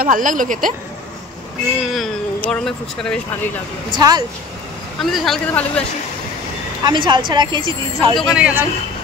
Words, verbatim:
ভালো লাগলো খেতে। গরমে ফুচকাটা বেশ ভালোই লাগলো। ঝাল, আমি তো ঝাল খেতে ভালোবাসি। আমি ঝাল ছাড়া খেয়েছি, দিদি ঝাল দোকানে গেলাম।